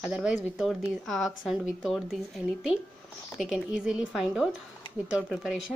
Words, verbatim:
Otherwise, without these arcs and without these anything, they can easily find out without preparation.